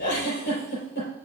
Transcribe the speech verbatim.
(no speech)